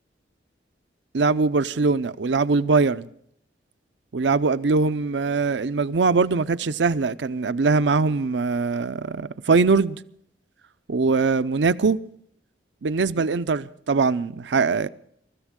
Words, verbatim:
لعبوا برشلونة ولعبوا البايرن، ولعبوا قبلهم آه، المجموعة برضو ما كانتش سهلة، كان قبلها معاهم آه، فاينورد وموناكو. بالنسبة للإنتر طبعا